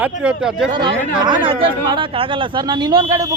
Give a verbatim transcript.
ಆಗಲ್ಲ ಸರ್, ನಾನು ಇನ್ನೊಂದು ಗಾಡಿ